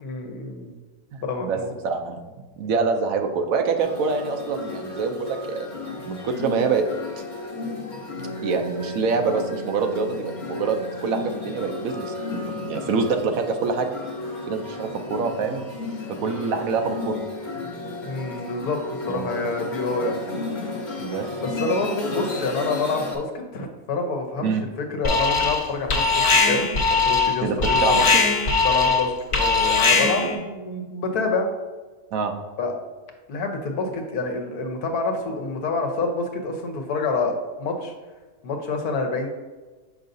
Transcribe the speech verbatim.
إمم، بس آه. بصراحة دي ألذ حاجة في الكورة، وهي كده، كده الكورة يعني أصلًا يعني زي ما باقول لك من كتر ما هي بقت يعني مش لعبة بس، مش مجرد رياضة، دي بقت مجرد كل حاجة في الدنيا بقت business، يعني فلوس داخلة خارجة في كل حاجة، في ناس بتشتغل في الكورة فاهم، فكل حاجة ليها علاقة بالكورة. إمم، بالضبط الصراحة هي دي آه يعني. بس أنا برضه بُص يعني أنا بالعب باسكت، فأنا ما بافهمش إمم. الفكرة، أنا ممكن أقعد أتفرج على إيه ده أنت بتلعب باسكت؟ بالعب باسكت آه، يعني بالعب باتابع. آه. فلعبة الباسكت يعني ال المتابعة نفسه المتابعة نفسها الباسكت أصلًا أنت بتتفرج على ماتش، ماتش مثلًا أربعين